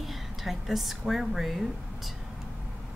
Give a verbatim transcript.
take the square root